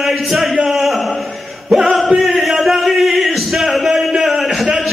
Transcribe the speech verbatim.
يا ربي يا لغي استمرنا